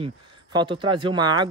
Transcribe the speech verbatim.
Faltou trazer uma água.